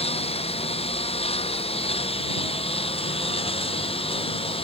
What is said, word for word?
(no speech)